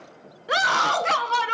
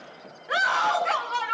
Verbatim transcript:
(no speech)